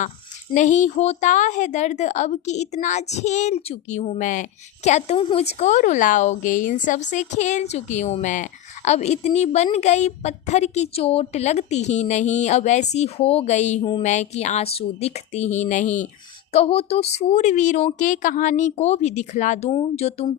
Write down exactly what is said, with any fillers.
नहीं होता है दर्द अब कि इतना झेल चुकी हूँ मैं, क्या तुम मुझको रुलाओगे, इन सब से खेल चुकी हूँ मैं। अब इतनी बन गई पत्थर की चोट लगती ही नहीं, अब ऐसी हो गई हूँ मैं कि आंसू दिखती ही नहीं। कहो तो शूरवीरों के कहानी को भी दिखला दूँ, जो तुम